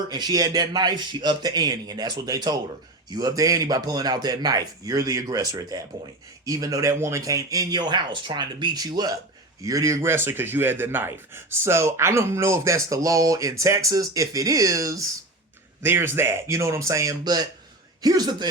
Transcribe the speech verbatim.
and she had that knife, she upped the ante, and that's what they told her. You upped the ante by pulling out that knife. You're the aggressor at that point. Even though that woman came in your house trying to beat you up, you're the aggressor because you had the knife. So I don't know if that's the law in Texas. If it is, there's that. You know what I'm saying? But here's the thing.